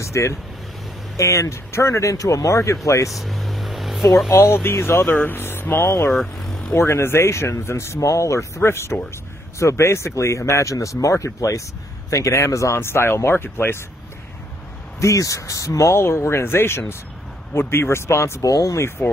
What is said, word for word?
did and turn it into a marketplace for all these other smaller organizations and smaller thrift stores. So basically, imagine this marketplace, think an Amazon-style marketplace. These smaller organizations would be responsible only for